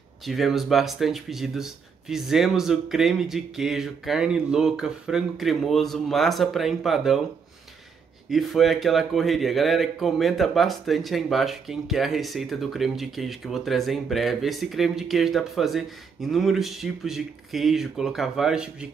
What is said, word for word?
Tivemos bastante pedidos, fizemos o creme de queijo, carne louca, frango cremoso, massa para empadão e foi aquela correria. Galera, comenta bastante aí embaixo quem quer a receita do creme de queijo que eu vou trazer em breve. Esse creme de queijo dá para fazer inúmeros tipos de queijo, colocar vários tipos de